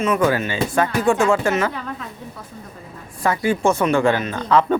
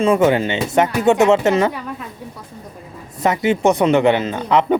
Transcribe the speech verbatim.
কেন করেন নাই? চাকরি করতে পারতেন না? আমার হাজবেন্ড পছন্দ করে না। চাকরি পছন্দ করেন না আপনি?